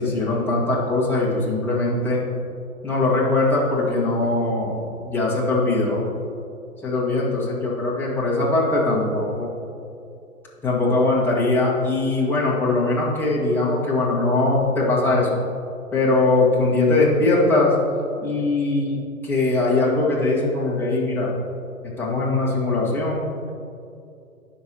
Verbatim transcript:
hicieron tantas cosas y tú simplemente no lo recuerdas porque no, ya se te olvidó, se te olvidó. Entonces yo creo que por esa parte tampoco, tampoco aguantaría. Y bueno, por lo menos que digamos que bueno, no te pasa eso, pero que un día te despiertas y que hay algo que te dice como que, "Ey, mira, estamos en una simulación